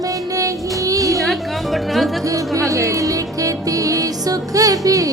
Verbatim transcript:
मैं नहीं काम बढ़ रहा था तो कहाँ गए? लिखती सुख भी